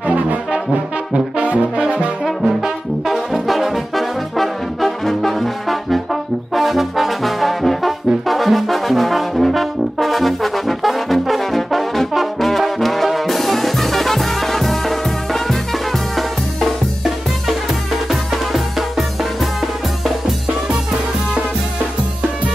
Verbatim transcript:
(no speech)